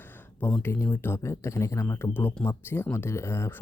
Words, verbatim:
ভবনটি নির্মিত হবে। দেখেন এখানে আমরা একটা ব্লক মাপছি আমাদের